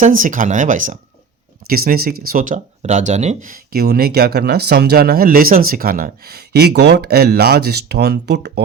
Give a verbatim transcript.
सन सिखाना है भाई साहब। किसने सोचा? राजा ने, कि उन्हें क्या करना है, समझाना है, लेसन सिखाना है। He got a large stone put